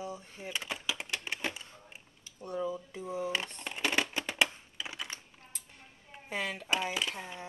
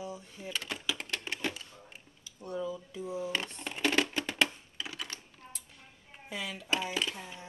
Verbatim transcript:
hip little duos. And I have